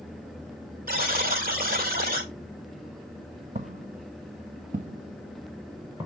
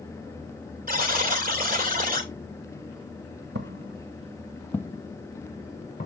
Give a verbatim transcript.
(no speech)